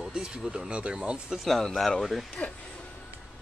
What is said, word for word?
These people don't know their months. That's not in that order.